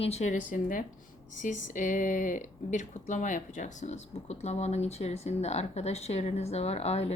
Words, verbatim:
içerisinde siz e, bir kutlama yapacaksınız. Bu kutlamanın içerisinde arkadaş çevreniz de var, aile